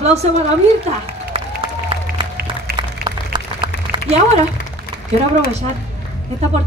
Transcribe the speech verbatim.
Applauso para Mirta. Y ahora quiero aprovechar esta oportunidad